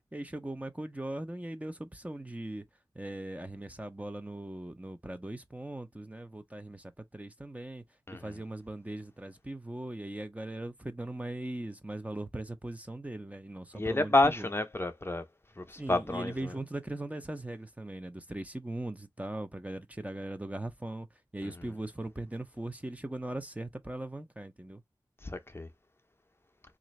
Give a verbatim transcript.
E aí chegou o Michael Jordan e aí deu essa opção de eh, arremessar a bola no, no, para dois pontos, né? Voltar a arremessar para três também. E fazer Uhum. umas bandejas atrás do pivô. E aí a galera foi dando mais, mais valor para essa posição dele, né? E não só E para ele é bola de baixo, pivô. né, para para os Sim, e ele padrões, veio né? junto da criação dessas regras também, né? Dos três segundos e tal, pra galera tirar a galera do garrafão. E aí os Uhum. pivôs foram perdendo força e ele chegou na hora certa pra alavancar, entendeu? Saquei.